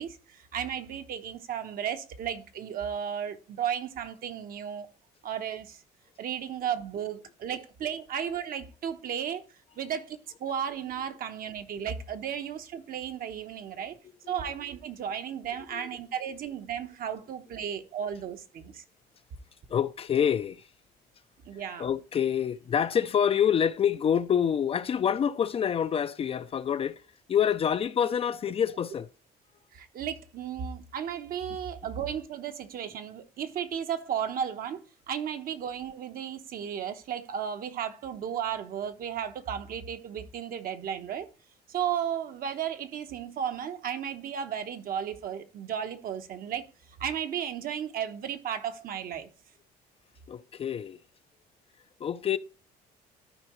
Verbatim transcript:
I might be taking some rest, like uh, drawing something new, or else reading a book, like playing. I would like to play with the kids who are in our community. Like uh, they used to play in the evening, right? So I might be joining them and encouraging them how to play all those things. Okay. Yeah. Okay. That's it for you. Let me go to actually one more question I want to ask you. I forgot it. You are a jolly person or serious person? Like mm, I might be uh, going through the situation. If it is a formal one, I might be going with the serious, like uh, we have to do our work, we have to complete it within the deadline, right? So whether it is informal, I might be a very jolly for jolly person, like I might be enjoying every part of my life. Okay. Okay.